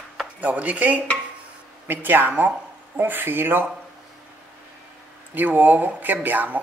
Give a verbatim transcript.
Dopodiché mettiamo un filo di uovo che abbiamo